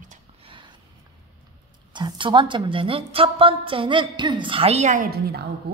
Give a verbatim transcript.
자, 두 번째 문제는 첫 번째는 사 이하의 눈이 나오고